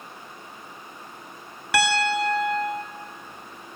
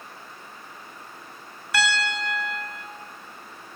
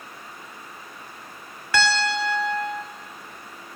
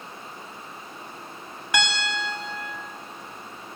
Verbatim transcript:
(no speech)